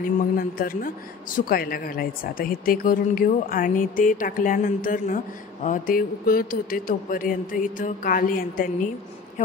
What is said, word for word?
आणि मग नंतर ना सुकायला घालायचं. आता हे ते करून घेऊ. आणि ते टाकल्यानंतर ना ते उकळत होते तोपर्यंत इथं काल त्यांनी